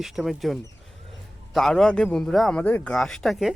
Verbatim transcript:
সিস্টেমের জন্য। তারও আগে বন্ধুরা আমাদের গাছটাকে